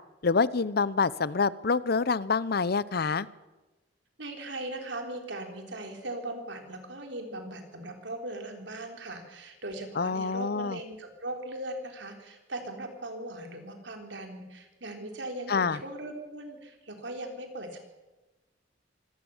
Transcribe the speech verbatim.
หรือว่ายีนบำบัดสำหรับโรคเรื้อรังบ้างไหมอะคะในไทยนะคะมีการวิจัยเซลล์บำบัดแล้วก็ยีนบำบัดสำหรับโรคเรื้อรังบ้างค่ะโดยเฉอ๋อพาะในโรคมะเร็งกับโรคเลือดนะคะแต่สำหรับเบาหวานหรือว่าความดันงานวิจัยยังอยู่ช่วค่ะ งเริ่มต้นแล้วก็ยังไม่เปิด